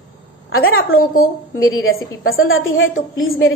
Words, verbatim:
अगर आप लोगों को मेरी रेसिपी पसंद आती है तो प्लीज मेरे